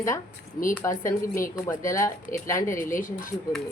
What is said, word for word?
మీ పర్సన్కి మీకు మధ్యలో ఎట్లాంటి రిలేషన్షిప్ ఉంది?